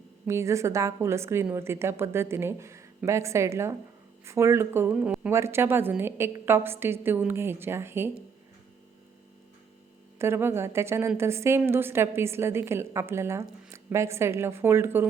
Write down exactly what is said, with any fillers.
मी जसं दाखवलं स्क्रीनवरती त्या पद्धतीने बॅक साईडला फोल्ड करून वरच्या बाजूने एक टॉप स्टिच देऊन घ्यायची आहे। तर बघा त्याच्यानंतर सेम दुसऱ्या पीसला देखील आपल्याला बॅक साईडला फोल्ड करून